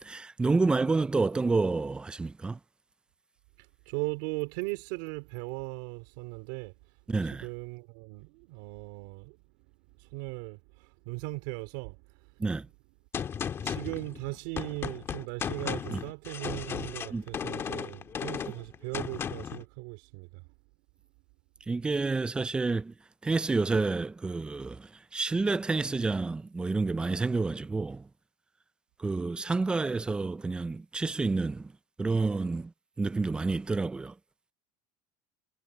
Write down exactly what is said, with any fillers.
농구 말고는 또 어떤 거 하십니까? 저도 테니스를 배웠었는데 네네. 지금 어, 손을 놓은 상태여서 네. 지금 다시 좀 날씨가 좀 따뜻해지는 것 같아서 이제 테니스 다시 배워볼까 생각하고 있습니다. 이게 사실 테니스 요새 그 실내 테니스장 뭐 이런 게 많이 생겨가지고 그 상가에서 그냥 칠 수 있는 그런 느낌도 많이 있더라고요.